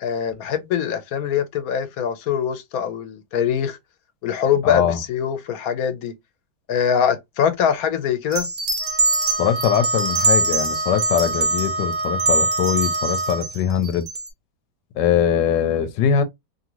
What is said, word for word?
آآ باحب الأفلام اللي هي بتبقى إيه في العصور الوسطى أو التاريخ، والحروب بقى اه بالسيوف والحاجات دي. آآ اتفرجت على حاجة زي كده؟ اتفرجت على اكتر من حاجه، يعني اتفرجت على جلاديتور، اتفرجت على تروي، اتفرجت على ثلاثمية. آه ثلاثمية